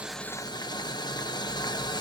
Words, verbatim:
(no speech)